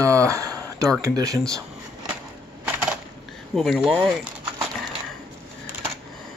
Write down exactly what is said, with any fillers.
uh, dark conditions. Moving along.